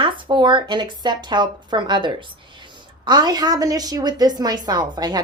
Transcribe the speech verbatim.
ask for and accept help from others. I have an issue with this myself. I had